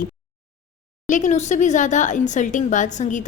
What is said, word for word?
लेकिन उससे भी ज़्यादा इंसल्टिंग बात संगीता